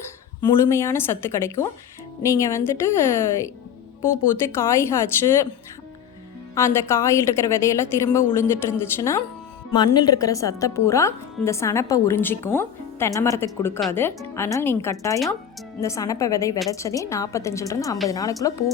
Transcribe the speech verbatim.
முழுமையான சத்து கிடைக்கும். நீங்கள் வந்துட்டு பூ பூத்து காய் காய்ச்சி அந்த காயில் இருக்கிற விதையெல்லாம் திரும்ப உளுந்துட்டு இருந்துச்சுன்னா மண்ணில் இருக்கிற சத்தை பூரா இந்த சணப்பை உறிஞ்சிக்கும், தென்னை மரத்துக்கு கொடுக்காது. அதனால் நீங்கள் கட்டாயம் இந்த சணப்பை விதை விதைச்சதே நாற்பத்தஞ்சிலிருந்து ஐம்பது நாளைக்குள்ளே பூ